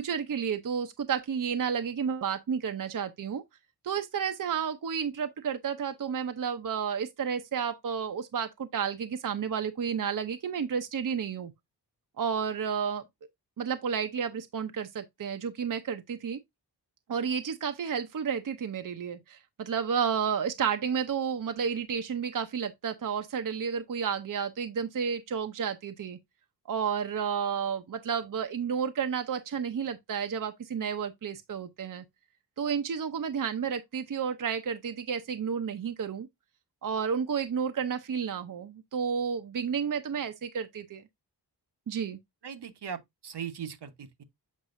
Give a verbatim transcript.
Future के लिए तो उसको ताकि ये ना लगे कि मैं बात नहीं करना चाहती हूँ। तो इस तरह से हाँ, कोई इंटरप्ट करता था तो मैं मतलब अ, इस तरह से आप अ, उस बात को टाल के कि सामने वाले को ये ना लगे कि मैं इंटरेस्टेड ही नहीं हूँ और अ, मतलब पोलाइटली आप रिस्पॉन्ड कर सकते हैं, जो कि मैं करती थी। और ये चीज़ काफ़ी हेल्पफुल रहती थी मेरे लिए। मतलब अ, स्टार्टिंग में तो मतलब इरिटेशन भी काफ़ी लगता था और सडनली अगर कोई आ गया तो एकदम से चौंक जाती थी। और अ, मतलब इग्नोर करना तो अच्छा नहीं लगता है जब आप किसी नए वर्क प्लेस पे होते हैं। तो इन चीज़ों को मैं ध्यान में रखती थी और ट्राई करती थी कि ऐसे इग्नोर नहीं करूँ और उनको इग्नोर करना फ़ील ना हो। तो बिगिनिंग में तो मैं ऐसे ही करती थी। जी। नहीं देखिए, आप सही चीज़ करती थी।